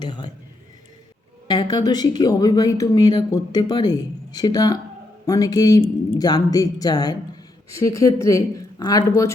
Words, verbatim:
করতে হয়। একাদশী কি অবিবাহিত মেয়েরা করতে পারে, সেটা অনেকেই জানতে চায়। সেক্ষেত্রে আট বছর